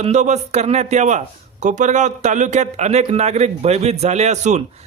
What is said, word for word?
बंदोबस्त करण्यात यावा। कोपरगाव तालुक्यात अनेक नागरिक भयभीत झाले असून